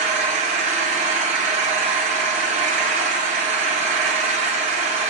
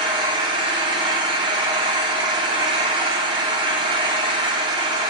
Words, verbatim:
(no speech)